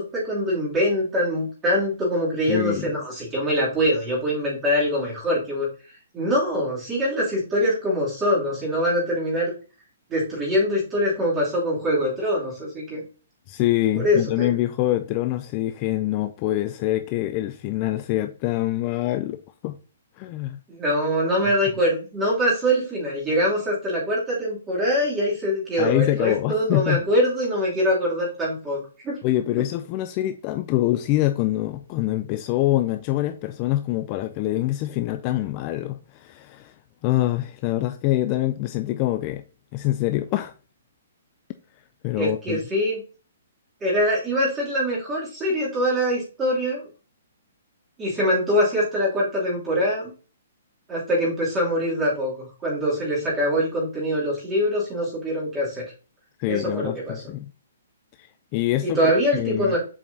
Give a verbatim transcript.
cuando inventan tanto como creyéndose, Sí. no, si yo me la puedo, yo puedo inventar algo mejor. Que... pu- No, sigan las historias como son, o si no van a terminar destruyendo historias como pasó con Juego de Tronos, así que por Sí, yo eso también te... vi Juego de Tronos y dije, no puede ser que el final sea tan malo. No, no me recuerdo, no pasó el final, llegamos hasta la cuarta temporada y ahí se quedó, Ahí se el acabó. resto no me acuerdo y no me quiero acordar tampoco. Oye, pero eso fue una serie tan producida cuando, cuando empezó, enganchó a varias personas como para que le den ese final tan malo. Ay, la verdad es que yo también me sentí como que, ¿es en serio? Es Pero que sí, era, iba a ser la mejor serie de toda la historia y se mantuvo así hasta la cuarta temporada, hasta que empezó a morir de a poco, cuando se les acabó el contenido de los libros y no supieron qué hacer. sí, Eso la fue lo verdad que es que sí. pasó. Y Y eso creo todavía el tipo no, que